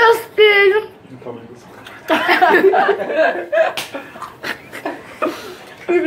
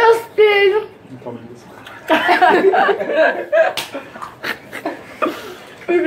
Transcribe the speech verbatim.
Disgusting.